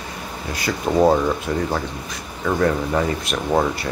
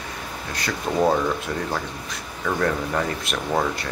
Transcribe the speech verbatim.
and shook the water up, so I did like a, every bit of a ninety percent water change.